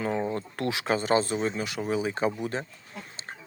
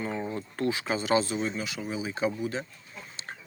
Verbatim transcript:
Ну, тушка зразу видно, що велика буде.